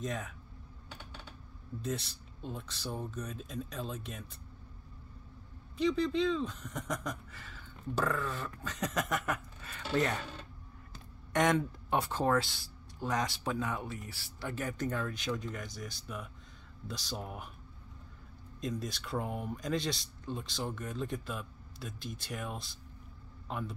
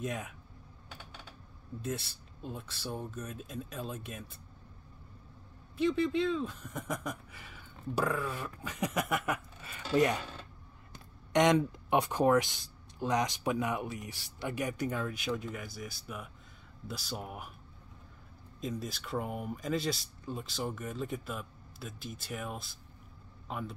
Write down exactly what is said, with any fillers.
Yeah, this looks so good and elegant. Pew pew pew. Brrr. But yeah, and of course, last but not least, again, I think I already showed you guys this, the the saw in this chrome, and it just looks so good. Look at the the details on the